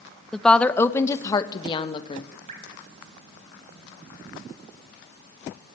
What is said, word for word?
The father opened his heart to the onlooker.